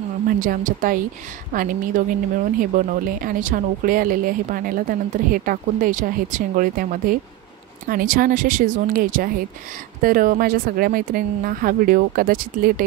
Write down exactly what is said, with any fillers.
म्हणजे आमच्या ताई आणि मी दोघींनी मिळून हे बनवले आणि छान उकळी आलेली आहे पाण्याला. त्यानंतर हे टाकून द्यायचे आहेत शेंगोळे त्यामध्ये आणि छान असे शिजवून घ्यायचे आहेत. तर माझ्या सगळ्या मैत्रिणींना हा व्हिडिओ कदाचित लेट